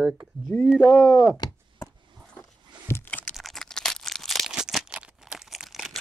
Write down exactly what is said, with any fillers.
Derek Jeter.